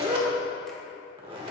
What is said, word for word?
(no speech)